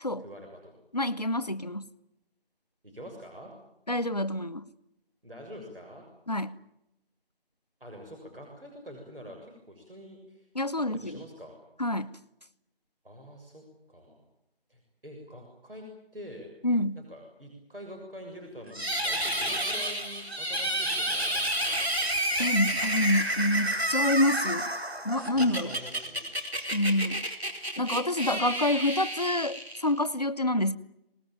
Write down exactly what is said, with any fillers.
そう。配ればと。まあ、いけます、いけます。いけますか？大丈夫だと思います。大丈夫ですか？はい。あ、でもそっか、学会とか行くなら結構人にいや、そう会ったですよ。りしますか？はい。ああ、そっか。え、学会って、うん。なんか一回学会に出るために、大体どれくらい新しい人に会いますえ、うん、めっちゃ合いますよ。な、なんだろう。めっちゃ会います？うん。なんか私、だ学会ふたつ参加する予定なんです。